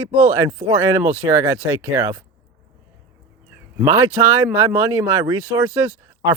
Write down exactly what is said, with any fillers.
people and four animals here I got to take care of. My time, my money, my resources are